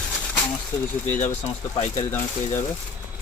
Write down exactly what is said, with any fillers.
সমস্ত কিছু পেয়ে যাবে, সমস্ত পাইকারি দামে পেয়ে যাবে।